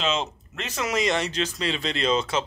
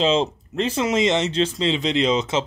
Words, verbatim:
So, recently I just made a video a couple